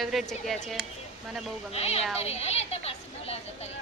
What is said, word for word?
Favourite જગ્યા છે, મને બહુ ગમે અહીંયા આવું.